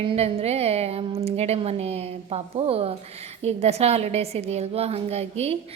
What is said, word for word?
friend ಅಂದರೆ ಮುಂದ್ಗಡೆ ಮನೆ ಪಾಪು ಈಗ ದಸರಾ ಹಾಲಿಡೇಸ್ ಇದೆಯಲ್ವಾ, ಹಾಗಾಗಿ